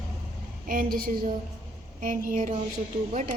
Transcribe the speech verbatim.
and this is a and here also two buttons.